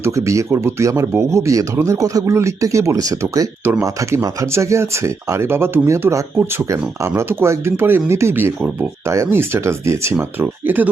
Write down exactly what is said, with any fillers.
তোকে বিয়ে করবো, তুই আমার বউ হবি, এ ধরনের কথাগুলো লিখতে কে বলেছে তোকে? তোর মাথা কি মাথার জায়গায় আছে? আরে বাবা, তুমি এত রাগ করছো কেন? আমরা তো কয়েকদিন পরে এমনিতেই বিয়ে করব, তাই আমি স্ট্যাটাস দিয়েছি মাত্র। এতে